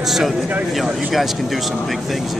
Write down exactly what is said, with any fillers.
so that, you know, you guys can do some big things.